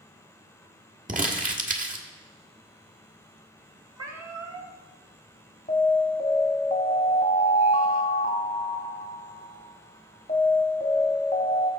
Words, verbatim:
(no speech)